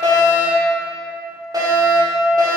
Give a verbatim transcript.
(no speech)